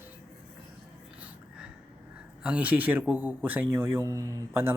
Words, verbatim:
Ang isi-share ko, ko sa inyo yung panalangin